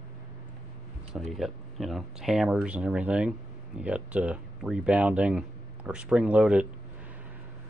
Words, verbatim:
So you got, you know, hammers and everything. You got uh, rebounding or spring-loaded